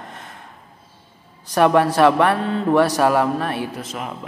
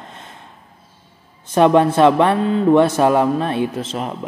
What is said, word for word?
Saban-saban dua salamna itu sahabat.